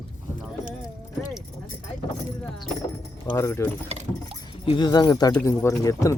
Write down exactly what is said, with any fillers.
பாருங்க இதுதாங்க தட்டுக்குங்க பாருங்க எத்தனை